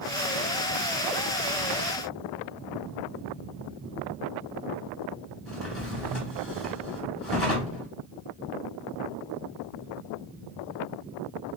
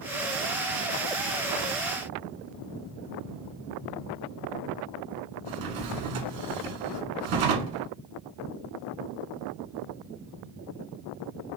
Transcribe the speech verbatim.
(no speech)